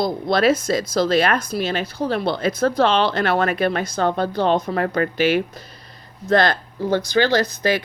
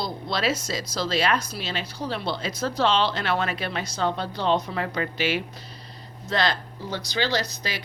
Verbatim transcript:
well, what is it? So they asked me, and I told them, well, it's a doll, and I want to give myself a doll for my birthday that looks realistic